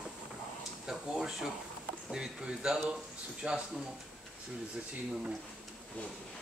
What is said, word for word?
такого, щоб не відповідало сучасному цивілізаційному розвитку.